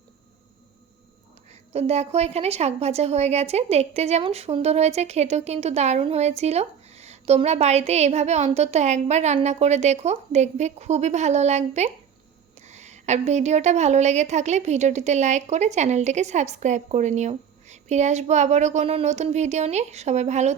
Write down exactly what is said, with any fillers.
তো দেখো এখানে শাক ভাজা হয়ে গেছে, দেখতে যেমন সুন্দর হয়েছে খেতেও কিন্তু দারুণ হয়েছিল। তোমরা বাড়িতে এভাবে অন্তত একবার রান্না করে দেখো, দেখবে খুবই ভালো লাগবে। আর ভিডিওটা ভালো লেগে থাকলে ভিডিওটিতে লাইক করে চ্যানেলটিকে সাবস্ক্রাইব করে নিও। ফিরে আসবো আবারও কোনো নতুন ভিডিও নিয়ে। সবাই ভালো